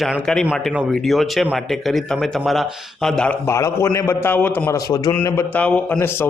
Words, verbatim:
જાણકારી માટેનો વિડીયો છે, માટે કરી તમે તમારા બાળકોને બતાવો, તમારા સ્વજનોને બતાવો અને